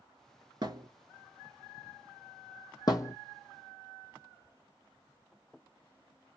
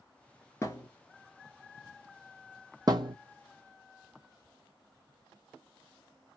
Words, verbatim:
(no speech)